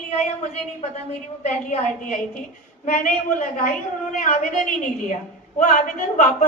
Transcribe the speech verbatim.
लिया या मुझे नहीं पता, मेरी वो पहली आरटी आई थी, मैंने वो लगाई और उन्होंने आवेदन ही नहीं लिया, वो आवेदन वापस